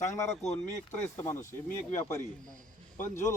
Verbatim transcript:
सांगणारा कोण? मी एक त्रयस्थ माणूस आहे, मी एक व्यापारी आहे, पण जो